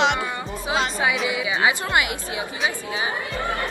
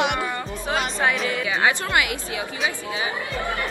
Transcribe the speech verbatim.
So excited. Yeah, I tore my A C L. Can you guys see that?